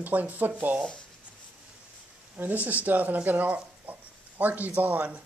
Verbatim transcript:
playing football. And this is stuff, and I've got an Ar Archie Vaughan